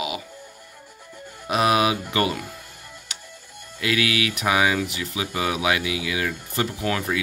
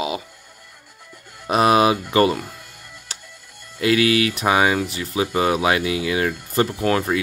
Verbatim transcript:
Uh, Golem. eighty times you flip a lightning, enter, flip a coin for each